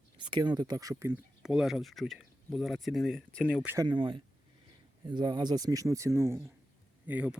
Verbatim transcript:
скинути так, щоб він полежав чуть-чуть, бо зараз ціни, ціни взагалі немає. За, а за смішну ціну я його